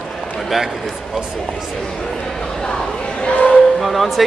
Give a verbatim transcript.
My back is also so good. No, don't say